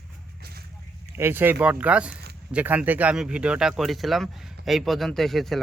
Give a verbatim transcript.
এই সেই বট গাছ যেখান থেকে আমি ভিডিওটা করেছিলাম। এই পর্যন্ত এসেছিলাম।